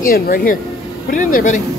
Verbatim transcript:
In right here. Put it in there, buddy.